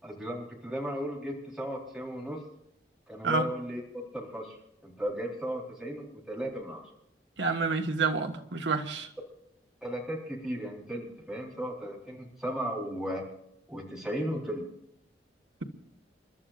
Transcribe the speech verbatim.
اصل أنا كنت دايما اقول جبت سبعة وتسعين ونص، كان ابويا اه. يقول لي إيه، بطل فشل، انت جايب سبعة وتسعين وتلاتة من عشرة. يا عم ماشي زي بعض، مش وحش. تلاتات كتير يعني تلت، فاهم؟ سبعة وتلاتين، سبعة وتسعين وتلت.